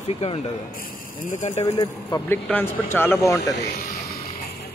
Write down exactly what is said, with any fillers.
Traffic ఉండదు, ఎందుకంటే వీళ్ళు పబ్లిక్ ట్రాన్స్పోర్ట్ చాలా బాగుంటుంది.